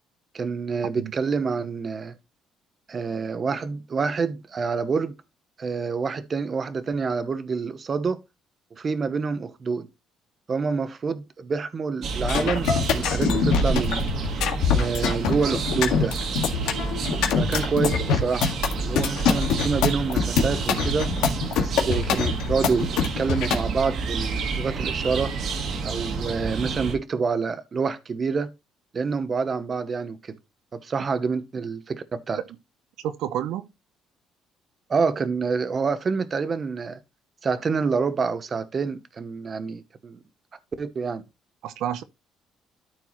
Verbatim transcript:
كان بيتكلم عن آه، واحد واحد على برج، آه، واحد تاني واحدة تانية على برج اللي قصاده، وفي ما بينهم أخدود. فهم المفروض بيحموا العالم من الحاجات اللي بتطلع من آه، جوه الأخدود ده. فكان كويس بصراحة. هو مثلا في ما بينهم مسافات وكده، بس كانوا بيقعدوا يتكلموا مع بعض بلغة الإشارة، أو آه، مثلا بيكتبوا على لوح كبيرة لأنهم بعاد عن بعض يعني وكده. فبصراحة عجبتني الفكرة بتاعته. شفته كله؟ اه كان هو فيلم تقريبا ساعتين الا ربع او ساعتين، كان يعني كان حبيته يعني. اصلا انا